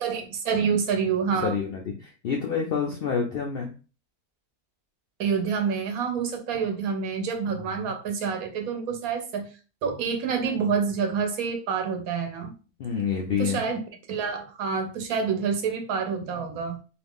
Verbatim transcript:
सरी सरयू सरयू, हाँ। सरयू नदी, ये तो मेरे ख्याल से अयोध्या में है। अयोध्या में, हाँ हो सकता है अयोध्या में। जब भगवान वापस जा रहे थे तो उनको शायद स... तो एक नदी बहुत जगह से पार होता है ना, हम्म, ये भी तो है। शायद मिथिला, हाँ तो शायद उधर से भी पार होता होगा।